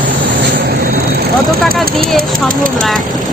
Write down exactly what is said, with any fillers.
অত টাকা দিয়ে সম্ভব না।